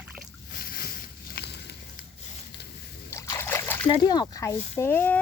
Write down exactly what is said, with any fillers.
แล้วที่ออกไข่เสร็จ